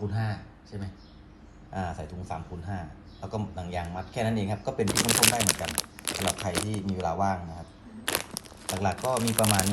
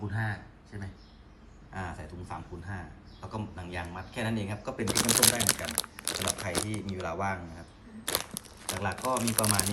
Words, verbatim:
คูณห้าใช่ไหมอ่าใส่ถุงสามคูณห้าแล้วก็หนังยางมัดแค่นั้นเองครับก็เป็นพริกน้ำส้มได้เหมือนกันสำหรับใครที่มีเวลาว่างนะครับหลักๆก็มีประมาณ